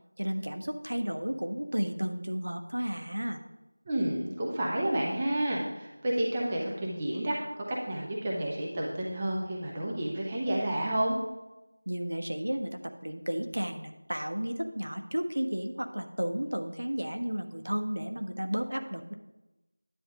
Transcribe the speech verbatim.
cho nên cảm xúc thay đổi cũng tùy từng trường hợp thôi à. Ừm, cũng phải á bạn ha. Vậy thì trong nghệ thuật trình diễn đó, có cách nào giúp cho nghệ sĩ tự tin hơn khi mà đối diện với khán giả lạ không? Nhiều nghệ sĩ á, người ta tập luyện kỹ càng nè, tạo nghi thức nhỏ trước khi diễn hoặc là tưởng tượng khán giả như là người thân để mà người ta bớt áp lực.